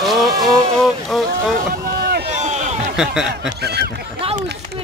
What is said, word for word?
Oh, oh, oh, oh, oh. That was